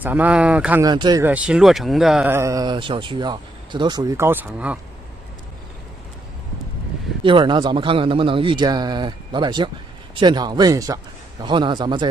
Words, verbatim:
咱们看看这个新落成的小区啊，这都属于高层哈。一会儿呢，咱们看看能不能遇见老百姓，现场问一下，然后呢，咱们再。